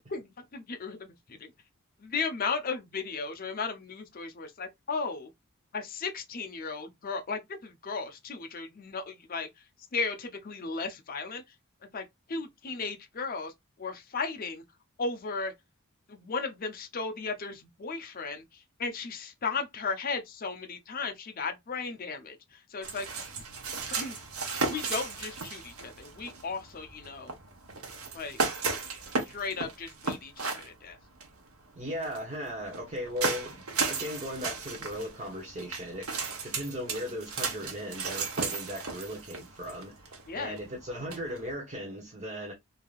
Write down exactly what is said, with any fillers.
Not to get rid of the shooting. The amount of videos or amount of news stories where it's like, oh, a sixteen year old girl, like this is girls too, which are no like stereotypically less violent. It's like two teenage girls were fighting over one of them stole the other's boyfriend and she stomped her head so many times she got brain damage. So it's like we don't just shoot each other. We also, you know, like straight up just beat each other to death. Yeah, huh. Okay, well, again, going back to the guerrilla conversation, it depends on where those hundred men that are fighting that guerrilla came from. Yeah. And if it's a hundred Americans, then